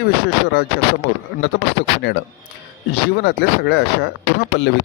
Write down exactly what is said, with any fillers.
विश्वेश्वराच्या समोर नतमस्तक होऊन येणं, जीवनातल्या सगळ्या आशा पुन्हा पल्लवित